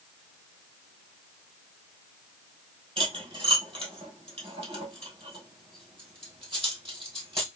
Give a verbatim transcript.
(no speech)